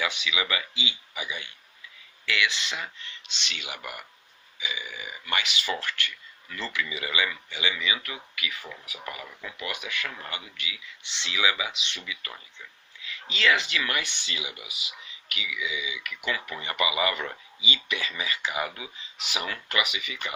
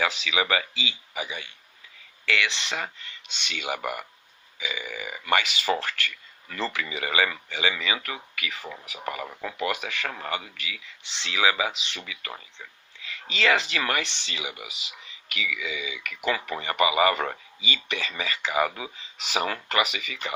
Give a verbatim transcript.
a sílaba I H I. Essa sílaba é, mais forte no primeiro ele elemento, que forma essa palavra composta, é chamado de sílaba subtônica. E as demais sílabas que, é, que compõem a palavra hipermercado são classificadas